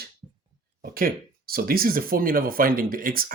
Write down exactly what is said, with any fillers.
Okay, so this is the formula for finding the x